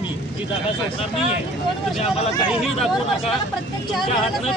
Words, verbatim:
जी जागा सोडणार नाहीये. तुम्ही आम्हाला काहीही दाखवू नका. तुमच्या हातनं